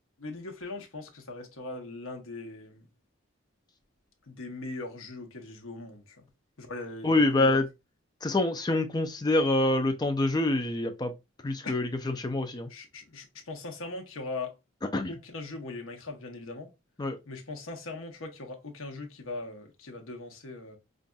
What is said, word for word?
Mais League of Legends, je pense que ça restera l'un des, des meilleurs jeux auxquels j'ai joué au monde, tu vois. Genre, il y a- il y Oui, a- il y bah, a- de toute façon, si on considère euh, le temps de jeu, il n'y a pas plus que League of Legends chez moi aussi, hein. je, je- je pense sincèrement qu'il y aura aucun jeu, bon, il y a eu Minecraft, bien évidemment, Ouais. mais je pense sincèrement, tu vois, qu'il y aura aucun jeu qui va, euh, qui va devancer, euh,